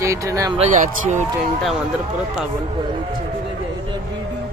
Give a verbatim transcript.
এই ট্রেনে আমরা যাচ্ছি, ওই ট্রেনটা আমাদের পুরো পাগল করে দিচ্ছে।